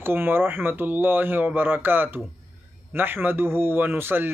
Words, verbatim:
Assalamualaikum warahmatullahi wabarakatuh. Nahmaduhu wa nusalli